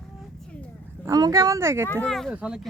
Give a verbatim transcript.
আমু কেমন জায়গাটা?